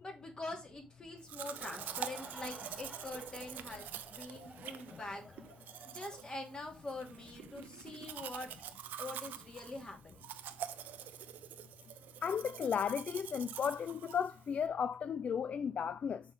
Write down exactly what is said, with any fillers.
But because it feels more transparent, like a curtain has been pulled back just enough for me to see what what is really happening. And the clarity is important because fear often grow in darkness.